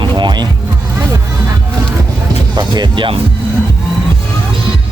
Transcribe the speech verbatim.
หอยประเภทยำ